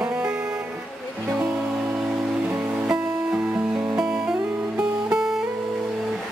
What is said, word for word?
(no speech)